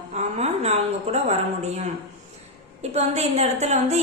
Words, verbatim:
ஆமா, நான் உங்க கூட வர முடியும். இப்போ வந்து இந்த இடத்துல வந்து